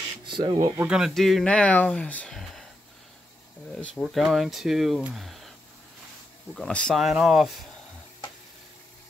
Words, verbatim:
So what we're going to do now is, is we're going to we're going to sign off